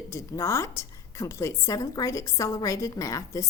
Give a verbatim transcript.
did not complete seventh grade accelerated math this